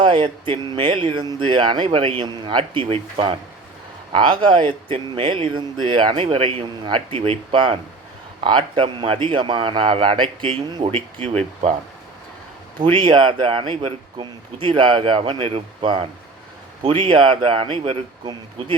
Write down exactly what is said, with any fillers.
ஆகாயத்தின் மேலிருந்து அனைவரையும் ஆட்டி வைப்பான். ஆகாயத்தின் மேலிருந்து அனைவரையும் ஆட்டி வைப்பான். ஆட்டம் அதிகமானால் அடக்கியும் ஒடுக்கி வைப்பான். புரியாத அனைவருக்கும் புதிராக அவன் இருப்பான். புரியாத அனைவருக்கும் புதிர்